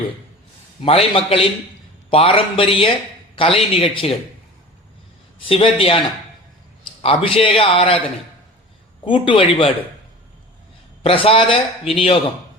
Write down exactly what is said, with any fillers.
மலைமக்களின் பாரம்பரிய கலை நிகழ்ச்சிகள், சிவத்தியானம், அபிஷேக ஆராதனை, கூட்டு வழிபாடு, பிரசாத விநியோகம்,